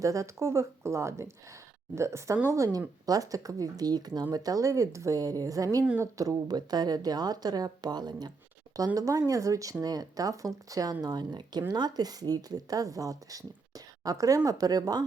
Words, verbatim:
додаткових вкладень, встановлені пластикові вікна, металеві двері, замінено труби та радіатори опалення. Планування зручне та функціональне, кімнати світлі та затишні. Окрема перевага